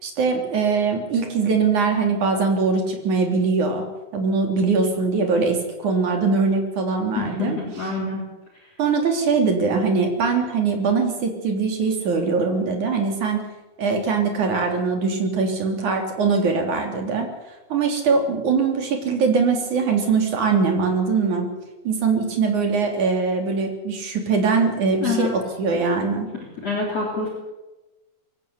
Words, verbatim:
İşte, eee, ilk izlenimler, hani, bazen doğru çıkmayabiliyor. Ya, bunu biliyorsun diye böyle eski konulardan örnek falan Hı verdi. hı. Aynen. Sonra da şey dedi, hani, "Ben, hani, bana hissettirdiği şeyi söylüyorum." dedi. "Hani, sen, eee, kendi kararını düşün, taşın, tart, ona göre ver." dedi. Ama, işte, onun bu şekilde demesi, hani, sonuçta annem, anladın mı? İnsanın içine böyle, eee, böyle bir şüpheden, eee, bir şey Evet. atıyor yani. Evet, haklı.